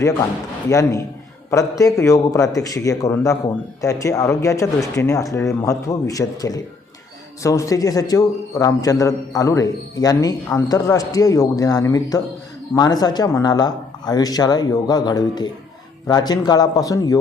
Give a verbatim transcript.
सूर्यकांत यांनी प्रत्येक योग प्रात्यक्षिके करून दाखवून त्याचे आरोग्याच्या दृष्टीने असलेले महत्त्व विशद केले. संस्थेचे सचिव रामचंद्र आलुरे यांनी आंतरराष्ट्रीय योग दिनानिमित्त माणसाच्या मनाला आयुष्याला योगा घडविते. प्राचीन काळापासून योग